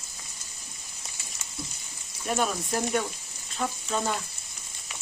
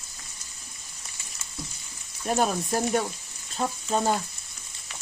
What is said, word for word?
깨달은 쌤대우 찹잖아.